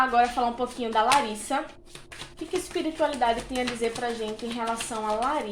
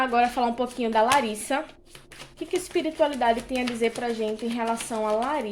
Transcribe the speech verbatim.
Agora falar um pouquinho da Larissa. O que, que a espiritualidade tem a dizer pra gente em relação a Larissa?